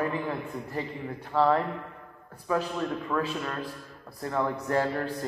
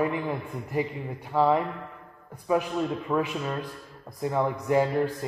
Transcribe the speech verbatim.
and taking the time, especially the parishioners of Saint Alexander, Saint